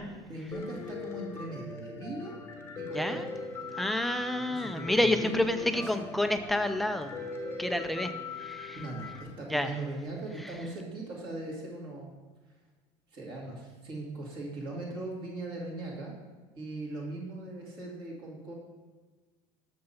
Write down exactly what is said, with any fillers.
El water está como entre medio de vino y ¿ya? Ah, mira, yo siempre pensé que Concón estaba al lado, que era al revés. No, no, está ya. Reñaca, que está muy cerquita, o sea, debe ser unos, será unos cinco o seis kilómetros Viña de Reñaca, y lo mismo debe ser de Concón.